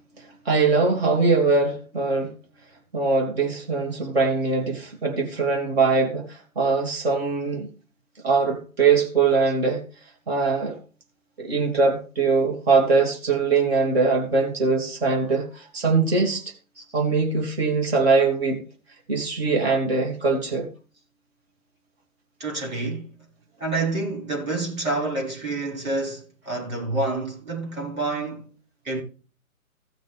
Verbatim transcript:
I love however uh, uh, this one's bring a, dif- a different vibe. Uh, some are peaceful and uh, interruptive, others thrilling and adventurous, and some just uh, make you feel alive with history and uh, culture. Totally. And I think the best travel experiences are the ones that combine